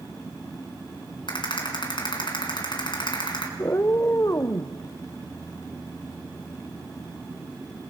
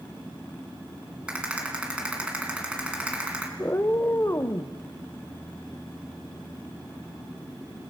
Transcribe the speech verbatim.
Woo!